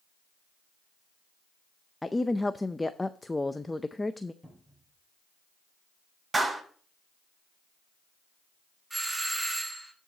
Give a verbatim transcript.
I even helped him get up tools until it occurred to me.